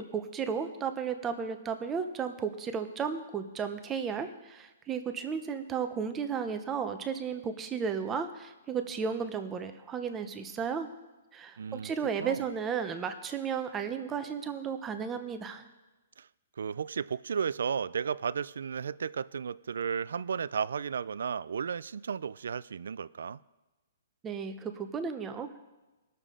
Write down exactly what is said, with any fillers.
복지로 더블유 더블유 더블유 점 복지로 점 고 점 케이알 그리고 주민센터 공지사항에서 최신 복지 제도와 그리고 지원금 정보를 확인할 수 있어요. 음, 복지로 그렇구나. 앱에서는 맞춤형 알림과 신청도 가능합니다. 그 혹시 복지로에서 내가 받을 수 있는 혜택 같은 것들을 한 번에 다 확인하거나 온라인 신청도 혹시 할 수 있는 걸까? 네, 그 부분은요.